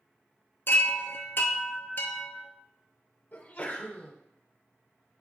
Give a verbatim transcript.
(no speech)